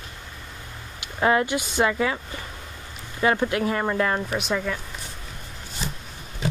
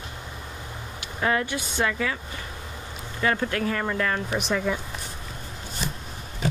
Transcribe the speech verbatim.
Uh, just a second. Gotta put the hammer down for a second.